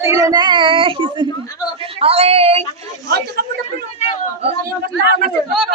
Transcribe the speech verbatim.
Sino next? Okay.